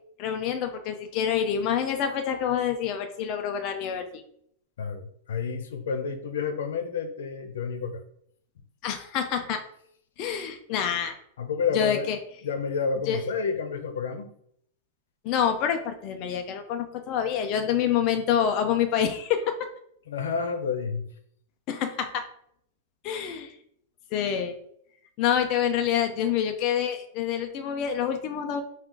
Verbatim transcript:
reuniendo, porque si quiero ir, y más en esa fecha que vos decís, a ver si logro ver la nieve allí. Claro, ahí suspendí tu viaje para Mérida y te, te venís para acá. Nah, ¿A poco ya yo de que... Ya Mérida la conocés yo... y cambiaste para acá, ¿no? No, pero hay partes de Mérida que no conozco todavía. Yo en mi momento amo mi país. Ajá, ahí. Sí. No, y tengo en realidad, Dios mío, yo quedé desde el último viaje, los últimos dos